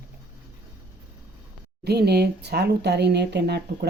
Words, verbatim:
દૂધીને છાલ ઉતારીને તેના ટુકડા